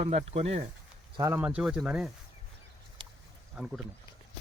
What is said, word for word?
తట్టుకొని చాలా మంచిగా వచ్చిందని అనుకుంటున్నాను.